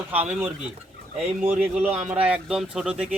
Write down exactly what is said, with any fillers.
ফার্মে মুরগি, এই মুরগিগুলো আমরা একদম ছোট থেকে